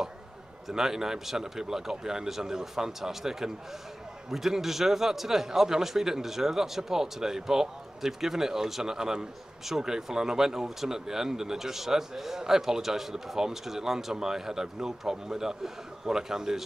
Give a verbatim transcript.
The ninety-nine percent of people that got behind us, and they were fantastic, and we didn't deserve that today. I'll be honest, we didn't deserve that support today, but they've given it us, and, and I'm so grateful. And I went over to them at the end, and they just said, I apologise for the performance because it lands on my head. I've no problem with that. What I can do is